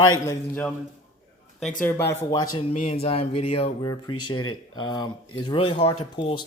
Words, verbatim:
All right, ladies and gentlemen, thanks everybody for watching me and Zion video. We appreciate it. Um, it's really hard to pull